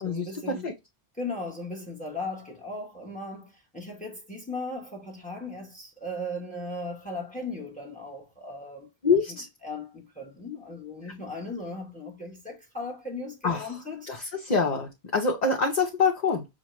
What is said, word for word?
Dann So 'n siehst du, bisschen perfekt. genau, so 'n bisschen Salat geht auch immer. Ich habe jetzt diesmal vor paar Tagen erst, äh, 'ne Jalapeno dann auch, ähm, Echt? ernten können. Also, nicht nur eine, sondern habe dann auch gleich sechs Jalapenos Ach, geerntet. das ist ja also, äh, alles auf'm Balkon?